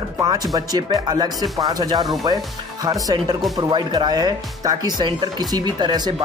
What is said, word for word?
पांच बच्चे पे अलग से पांच हजार रुपए हर सेंटर को प्रोवाइड कराए हैं ताकि सेंटर किसी भी तरह से